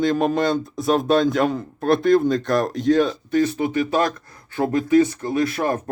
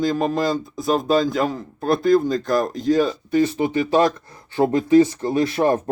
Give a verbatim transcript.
В даний момент завданням противника є тиснути так, щоб тиск лишав